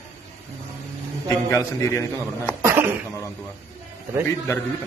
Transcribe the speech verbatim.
tinggal sendirian itu nggak pernah sama orang tua. Terus? Tapi dari dulu